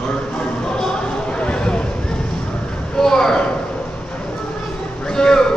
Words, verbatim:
Four, two,